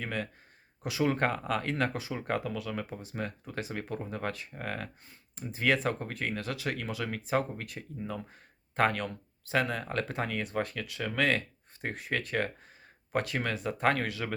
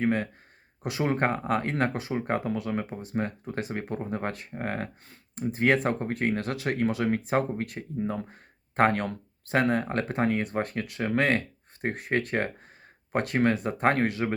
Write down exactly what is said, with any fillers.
widzimy koszulka, a inna koszulka, to możemy powiedzmy tutaj sobie porównywać dwie całkowicie inne rzeczy i możemy mieć całkowicie inną, tanią cenę, ale pytanie jest właśnie, czy my w tym świecie płacimy za taniość, żeby